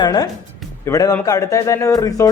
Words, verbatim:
ആണ്. ഇവിടെ നമുക്ക് അടുത്തായി തന്നെ ഒരു റിസോർട്ട്